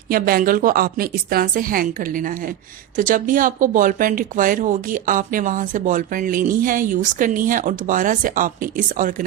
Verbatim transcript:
या बैंगल को आपने इस तरह से हैंग कर लेना है। तो जब भी आपको बॉल पेन रिक्वायर होगी आपने वहां से बॉल पेन लेनी है, यूज करनी है और दोबारा से आपने इस ऑर्गेनाइजर